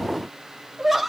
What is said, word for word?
What?